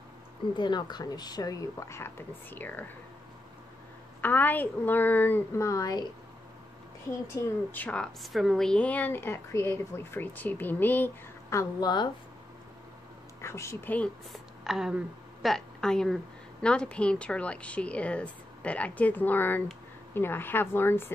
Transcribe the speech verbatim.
And then I'll kind of show you what happens here. I learned my painting chops from Leanne at Creatively Free to Be Me. I love how she paints, um, but I am not a painter like she is, but I did learn, you know, I have learned since